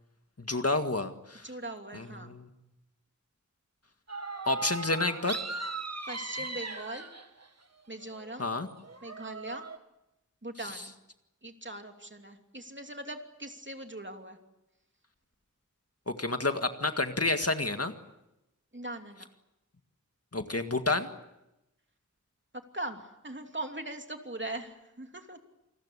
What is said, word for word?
जुड़ा हुआ। जुड़ा हुआ है, हाँ। ऑप्शन देना एक बार। पश्चिम बंगाल, मिजोरम, हाँ, मेघालय, भूटान। ये चार ऑप्शन है, इसमें से मतलब किससे वो जुड़ा हुआ है? ओके, मतलब अपना कंट्री ऐसा नहीं है ना? ना ना ना। ओके, भूटान। पक्का? कॉन्फिडेंस तो पूरा है।